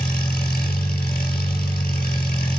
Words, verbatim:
(no speech)